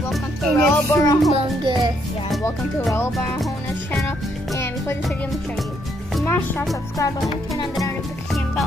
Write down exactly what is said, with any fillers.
Welcome to Raul Barahona. Yeah, welcome to Raul Barahona's channel. And before this video, make sure you smash that subscribe button, turn on the notification bell,